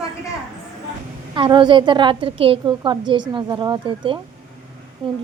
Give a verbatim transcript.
ఆ రోజైతే రాత్రి కేక్ కట్ చేసిన తర్వాత అయితే